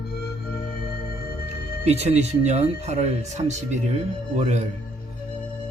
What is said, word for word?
이천이십 년 팔월 삼십일일 월요일